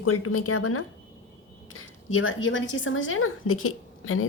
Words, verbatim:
Equal to में क्या बना, ये वा, ये वाली चीज़ समझ रहे हैं ना। देखिए मैंने